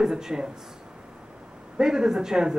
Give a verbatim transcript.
there's a chance. Maybe there's a chance